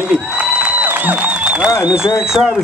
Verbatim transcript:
All right, Mister Eric Schreiber.